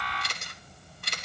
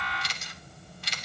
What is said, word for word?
(no speech)